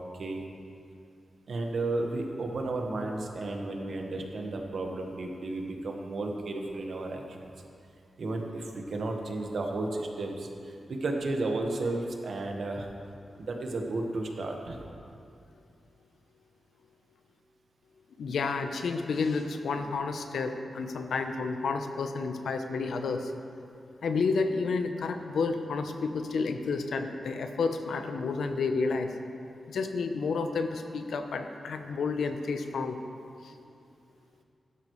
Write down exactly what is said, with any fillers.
Okay. And uh, we open our minds, and when we understand the problem deeply, we become more careful in our actions. Even if we cannot change the whole systems, we can change ourselves, and uh, that is a good to start. Yeah, change begins with one honest step, and sometimes one honest person inspires many others. I believe that even in a corrupt world, honest people still exist, and their efforts matter more than they realize. We just need more of them to speak up and act boldly and stay strong.